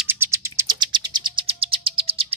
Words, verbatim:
(no speech)